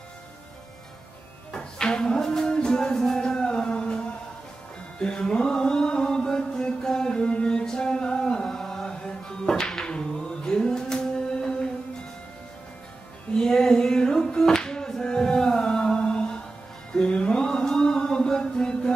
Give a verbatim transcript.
संभल जो जरा कि मोहब्बत करने चला है तू दिल, यही रुक जो जरा कि मोहब्बत